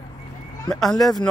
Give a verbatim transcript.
Mais enlève